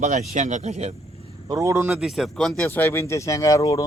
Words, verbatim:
बघा शेंगा कशा आहेत, रोडून दिसतात. कोणत्या सोयाबीनच्या शेंगा रोडून